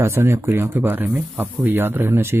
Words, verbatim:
रासायनिक अपक्रियाओं के बारे में आपको याद रखना चाहिए।